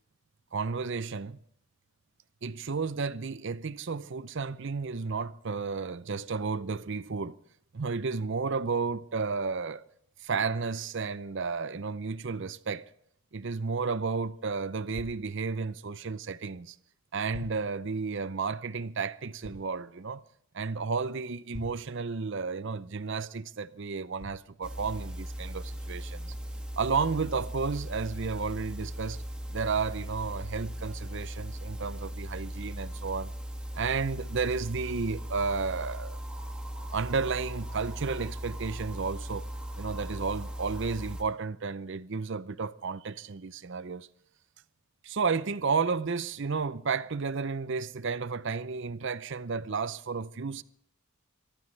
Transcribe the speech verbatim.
conversation, it shows that the ethics of food sampling is not uh, just about the free food. You know, it is more about uh, fairness and uh, you know mutual respect. It is more about uh, the way we behave in social settings and uh, the uh, marketing tactics involved. You know, and all the emotional uh, you know gymnastics that we one has to perform in these kind of situations. Along with, of course, as we have already discussed, there are you know health considerations in terms of the hygiene and so on, and there is the uh, underlying cultural expectations also, you know that is all always important, and it gives a bit of context in these scenarios. So I think all of this, you know packed together in this the kind of a tiny interaction that lasts for a few